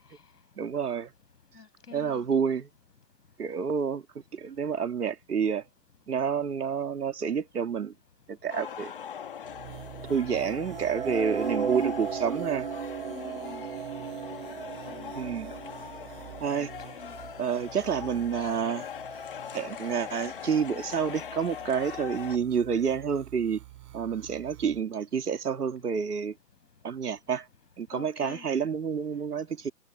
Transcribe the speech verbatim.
Đúng rồi, rất là OK. vui. Kiểu, kiểu, nếu mà âm nhạc thì, à, nó nó nó sẽ giúp cho mình kể cả về thư giãn, cả về niềm vui trong cuộc sống ha. Ừm. Thôi, ờ, chắc là mình, à, hẹn, à, chi bữa sau đi, có một cái thời nhiều nhiều thời gian hơn thì, ờ, mình sẽ nói chuyện và chia sẻ sâu hơn về âm nhạc ha. Mình có mấy cái OK. hay lắm muốn muốn muốn nói với Chi.